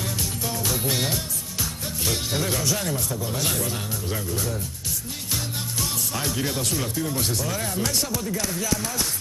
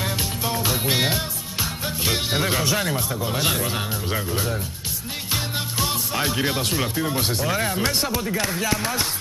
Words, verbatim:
Εδώ που είναι. Εδώ η Κοζάνη είμαστε ακόμα. Κοζάνη, Κοζάνη. Α, η κυρία Τασούλα, αυτή είναι που μας έστειλε. Ωραία, μέσα από την καρδιά μας.